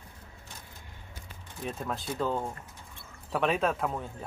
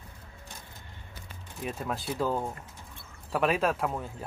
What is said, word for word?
Y este machito, esta paletita está muy bien ya.